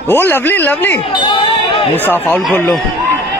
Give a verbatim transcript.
ও lovely lovely মুসা foul করলো।